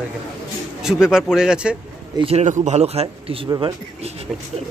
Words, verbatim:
Tissue paper পড়ে গেছে, এই ছেলেটা খুব ভালো খায় টিস্যু পেপার।